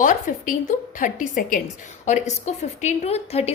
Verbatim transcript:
और fifteen to thirty seconds, और इसको फिफ्टीन टू थर्टी